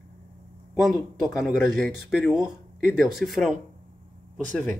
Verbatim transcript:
Quando tocar no gradiente superior e der o cifrão, você vem.